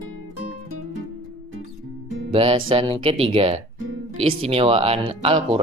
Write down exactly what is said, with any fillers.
Bahasan ketiga, keistimewaan Al-Quran.